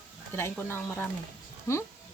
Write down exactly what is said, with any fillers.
Kinain ko na ang marami. Hmm?